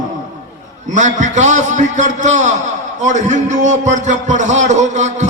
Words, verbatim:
मैं विकास भी करता और हिंदुओं पर जब प्रहार होगा